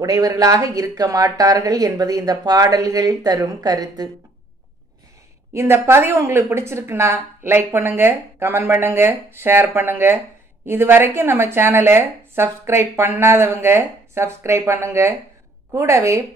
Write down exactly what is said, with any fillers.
உடையவர்களாக இருக்க மாட்டார்கள் என்பது இந்த பாடல்கள் தரும் கருத்து. இந்த பதிவு உங்களுக்கு பிடிச்சிருக்குன்னா லைக் பண்ணுங்க, கமெண்ட் பண்ணுங்க, ஷேர் பண்ணுங்க. இது வரைக்கும் நம்ம சேனலை சப்ஸ்கிரைப் பண்ணாதவங்க சப்ஸ்கிரைப் பண்ணுங்க. கூடவே